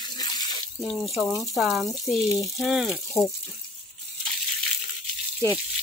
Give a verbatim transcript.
หนึ่งสองสามสี่ห้าหกเจ็ด